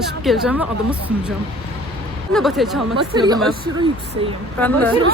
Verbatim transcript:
geleceğim ve adama sunacağım. Ben de batıya çalmak istiyordum. Batıya aşırı yükseğim. Ben de.